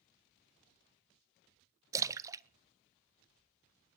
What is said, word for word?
(no speech)